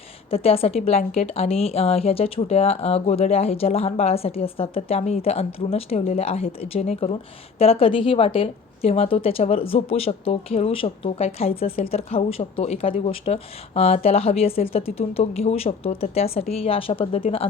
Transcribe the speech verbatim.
तर त्यासाठी ब्लँकेट आणि ह्या ज्या छोट्या गोदड्या आहेत ज्या लहान बाळासाठी असतात तर त्या मी इथे अंथरूनच ठेवलेल्या आहेत, जेणेकरून त्याला कधीही वाटेल तेव्हा तो त्याच्यावर झोपू शकतो, खेळू शकतो, काही खायचं असेल तर खाऊ शकतो, एखादी गोष्ट त्याला हवी असेल तर तिथून तो घेऊ शकतो. तर त्यासाठी या अशा पद्धतीनं